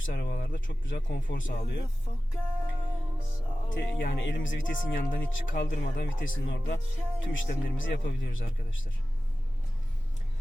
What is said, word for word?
arabalarda çok güzel konfor sağlıyor. Te, yani elimizi vitesin yanından hiç kaldırmadan vitesin orada tüm işlemlerimizi yapabiliyoruz arkadaşlar.